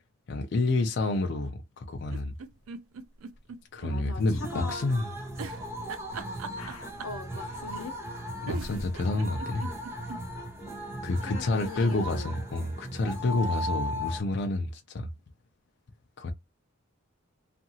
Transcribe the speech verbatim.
그냥 일, 이 위 싸움으로 갖고 가는 그런 류에. 근데 막스는 어 막스 진짜 대단한 것 같긴 해. 그, 그 차를 끌고 가서 어, 그 차를 끌고 가서 우승을 하는 진짜 그거